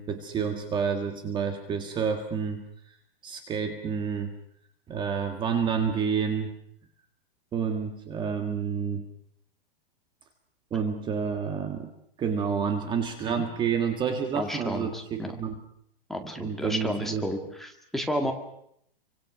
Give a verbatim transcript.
beziehungsweise zum Beispiel Surfen, Skaten, äh, Wandern gehen und, ähm, und äh, genau, an, an Strand gehen und solche Am Sachen. Also Strand, hier ja, kann man absolut. Der Strand ist toll. Ich war mal